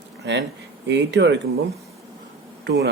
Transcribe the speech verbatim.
and eight വരയ്ക്കുമ്പം to